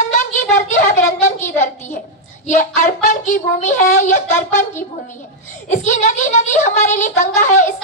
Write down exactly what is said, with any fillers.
अभिनंदन की धरती है, अभिनंदन की धरती है, ये अर्पण की भूमि है, ये तर्पण की भूमि है। इसकी नदी नदी हमारे लिए गंगा है।